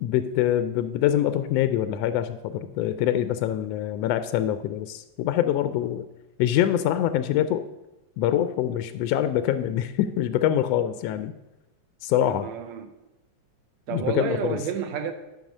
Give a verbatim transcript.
بت... ب- لازم بقى تروح نادي ولا حاجه عشان خاطر ت- تلاقي مثلا ملاعب سله وكده بس. وبحب برضو الجيم صراحه، ما كانش ليا تقل، بروح ومش مش عارف بكمل مش بكمل خالص يعني الصراحه. آه. طب مش بكمل والله هو خالص. الجيم حاجة